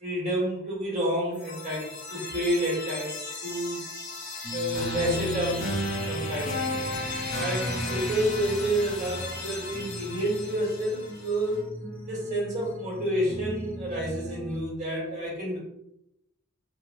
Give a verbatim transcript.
freedom to be wrong at times, to fail at times, to uh, mess it up sometimes. And it is, it is after being lenient to yourself, so this sense of motivation arises in you that I can